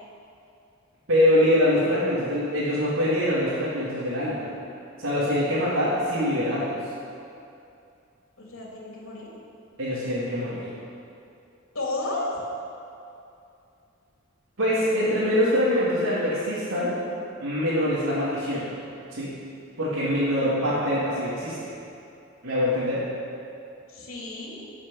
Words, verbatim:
pero liberan los fragmentos. de- Ellos no pueden liberar los fragmentos del alma. O sea, los tienen que matar sin liberarlos. O sea, tienen que morir. Ellos tienen que morir. ¿Todos? Pues entre menos fragmentos de alma existan, menor es la maldición, ¿sí? Porque menor parte del vacío existe. ¿Me hago entender? Sí.